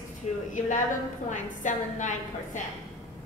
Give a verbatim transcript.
to eleven point seven nine percent.